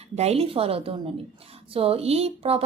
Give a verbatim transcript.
Daily follow అవుతూ ఉండండి. So ఈ ప్రాపర్